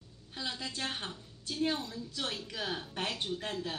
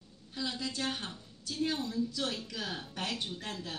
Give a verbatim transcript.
Hello， 大家好，今天我们做一个白煮蛋的